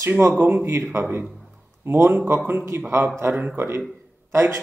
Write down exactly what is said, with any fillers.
শ্রীম গম্ভীরভাবে মন কখন কি ভাব ধারণ করে তাই